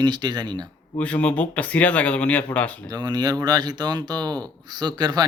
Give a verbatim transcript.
জিনিসটাই জানি না। ওই সময় বুকটা সিরা জায়গা যখন এয়ারপোর্টে আসলে যখন এয়ারপোর্টে আসি তখন তো চোখের পানি